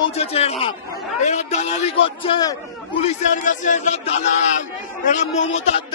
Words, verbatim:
পৌঁছেছে এরা এরা দালালি করছে পুলিশের কাছে, এরা দালাল, এরা মমতার